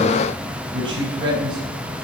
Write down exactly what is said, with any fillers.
which he threatens